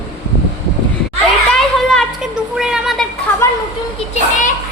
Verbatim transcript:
এটাই হলো আজকে দুপুরের আমাদের খাবার নতুন কিচেনে।